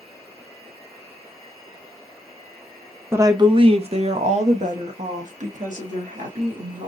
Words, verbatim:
But I believe they are all the better off because of their happy and